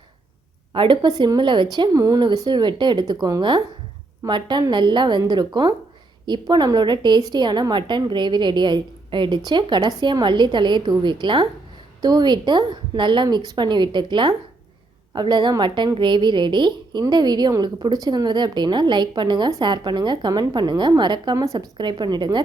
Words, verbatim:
அடுப்பை சிம்மில் வச்சு மூணு விசில் விட்டு எடுத்துக்கோங்க. மட்டன் நல்லா வெந்திருக்கும். இப்போ நம்மளோட டேஸ்டியான மட்டன் கிரேவி ரெடி ஆகி ஆயிடுச்சு. கடைசியாக மல்லித்தலையை தூவிக்கலாம். தூவிட்டு நல்லா மிக்ஸ் பண்ணி விட்டுக்கலாம். அவ்வளோதான், மட்டன் கிரேவி ரெடி. இந்த வீடியோ உங்களுக்கு பிடிச்சிருந்தது அப்படின்னா லைக் பண்ணுங்கள், ஷேர் பண்ணுங்கள், கமெண்ட் பண்ணுங்கள். மறக்காமல் சப்ஸ்கிரைப் பண்ணிவிடுங்க.